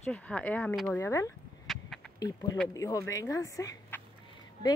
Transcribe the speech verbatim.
Es amigo de Abel y pues los dijo, vénganse.